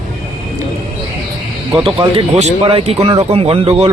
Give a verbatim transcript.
গতকালকে ঘোষপাড়ায় কি কোনো রকম গন্ডগোল